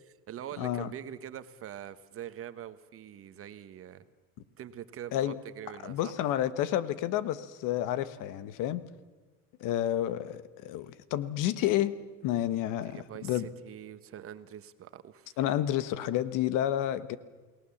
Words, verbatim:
اللي هو اللي كان اه بيجري كده في في زي غابة، وفي زي تمبلت كده بتقعد اي، تجري منها، بص انا صح؟ ما لعبتهاش قبل كده بس آه، عارفها يعني فاهم. آه، طب جي تي ايه يعني جي تي اي آه، فايس ده سيتي وسان اندريس بقى، اوف. سان اندريس والحاجات دي، لا لا